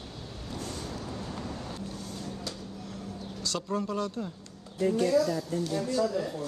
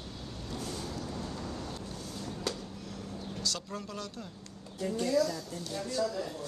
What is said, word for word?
Saffron pala ito eh. They get that then they